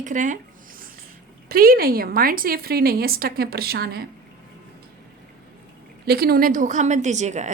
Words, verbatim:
देख रहे हैं, फ्री नहीं है, माइंड से ये फ्री नहीं है, स्टक है, परेशान है, लेकिन उन्हें धोखा मत दीजिएगा।